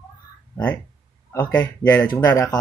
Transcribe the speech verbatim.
Đấy, ok, vậy là chúng ta đã có